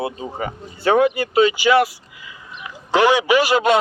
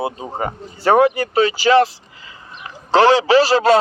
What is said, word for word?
Духа. Сьогодні той час, коли Божа благодать